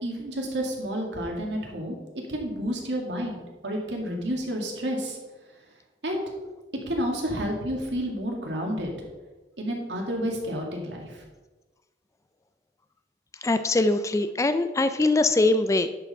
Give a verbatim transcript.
Even just a small garden at home, it can boost your mind or it can reduce your stress. And it can also help you feel more grounded in an otherwise chaotic life. Absolutely. And I feel the same way.